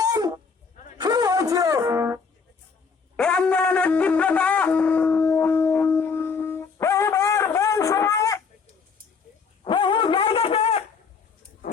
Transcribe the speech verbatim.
শুরু হয়েছিল। এই আন্দোলনের তীব্রতা বহুবার বহু সময়ে বহু জায়গাতে